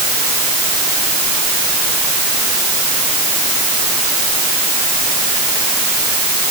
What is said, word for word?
(no speech)